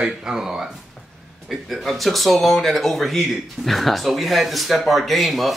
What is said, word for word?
Like, I don't know. I, it, it, it took so long that it overheated. So we had to step our game up.